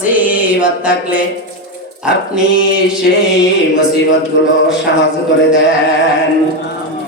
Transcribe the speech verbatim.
মুসিবত থাকলে আপনি সেই মুসিবতগুলো সহজ করে দেন।